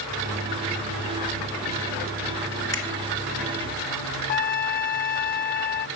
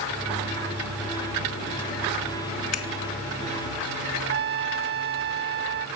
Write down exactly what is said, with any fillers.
(no speech)